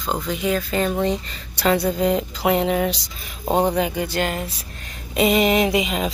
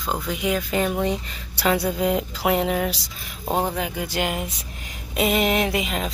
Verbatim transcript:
over here, family. Tons of it. Planners. All of that good jazz. And they have